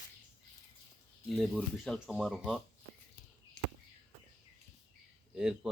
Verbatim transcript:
লেবুর বিশাল সমারোহ। এরপর